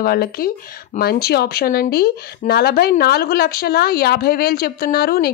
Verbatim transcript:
వాళ్ళకి మంచి ఆప్షన్ అండి. నలభై నాలుగు లక్షల యాభై వేలు చెప్తున్నారు.